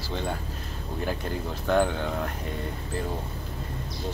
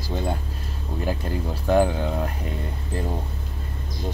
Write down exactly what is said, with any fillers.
Venezuela hubiera querido estar, eh, pero